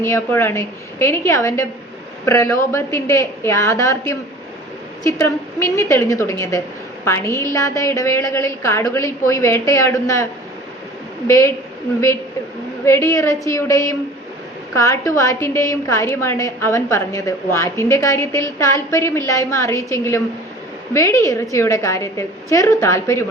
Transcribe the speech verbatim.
തുടങ്ങിയപ്പോഴാണ് എനിക്ക് അവൻ്റെ പ്രലോഭത്തിൻ്റെ യാഥാർത്ഥ്യം ചിത്രം മിന്നി തെളിഞ്ഞു തുടങ്ങിയത്. പണിയില്ലാത്ത ഇടവേളകളിൽ കാടുകളിൽ പോയി വേട്ടയാടുന്ന വെടിയിറച്ചിയുടെയും കാട്ടുവാറ്റിൻ്റെയും കാര്യമാണ് അവൻ പറഞ്ഞത്. വാറ്റിൻ്റെ കാര്യത്തിൽ താല്പര്യമില്ലായ്മ അറിയിച്ചെങ്കിലും വെടിയിറച്ചിയുടെ കാര്യത്തിൽ ചെറു താല്പര്യമുണ്ട്.